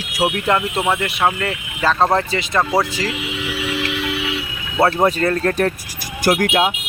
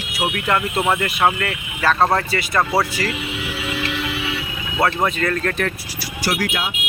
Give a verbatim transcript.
ছবিটা আমি তোমাদের সামনে দেখাবার চেষ্টা করছি। বজবজ রেলগেটের ছবিটা